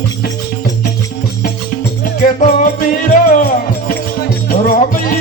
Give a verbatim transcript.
કે તો મીરા રોમી